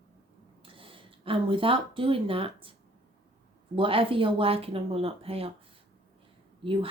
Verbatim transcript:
And without doing that, whatever you're working on will not pay off. You